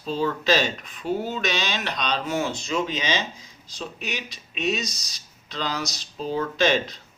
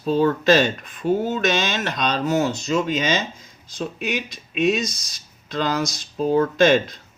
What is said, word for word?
transported, food and hormones जो भी हैं, सो इट इज ट्रांसपोर्टेड